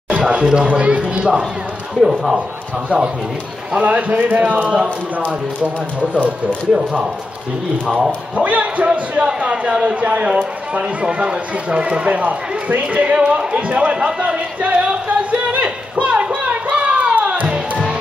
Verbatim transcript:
打谢东辉第一棒，六号唐兆廷。好，来陈玉培啊，一到二局公汉投手九十六号林奕豪。同样就需要大家的加油，把你手上的气球准备好，声音借给我，一起来为唐兆廷加油，感谢你，快快！